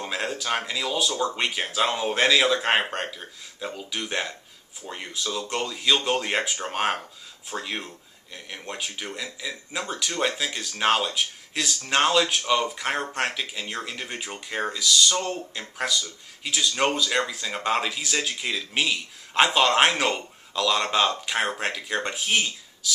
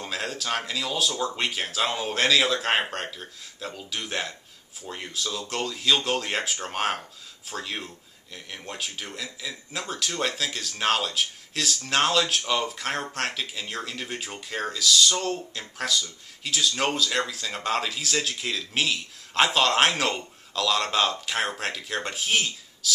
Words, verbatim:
him ahead of time, and he'll also work weekends. I don't know of any other chiropractor that will do that for you. So they'll go, he'll go the extra mile for you in, in what you do. And, and number two, I think, is knowledge. His knowledge of chiropractic and your individual care is so impressive. He just knows everything about it. He's educated me. I thought I know a lot about chiropractic care, but he